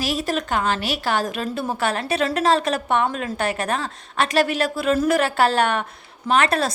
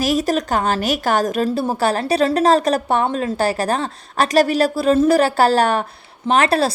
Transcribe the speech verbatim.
స్నేహితులు కానే కాదు. రెండు ముఖాలు అంటే రెండు నాలుకల పాములు ఉంటాయి కదా, అట్లా వీళ్ళకు రెండు రకాల మాటలు